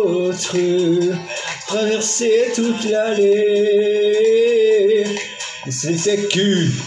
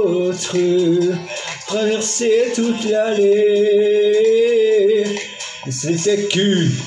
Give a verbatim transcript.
Traverser toute l'allée, c'était cul.